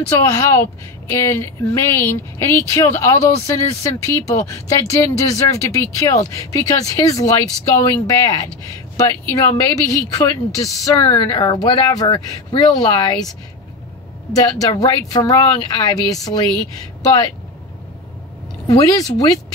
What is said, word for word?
mental help in Maine, and he killed all those innocent people that didn't deserve to be killed because his life's going bad. But, you know, maybe he couldn't discern or whatever, realize the, the right from wrong, obviously. But what is with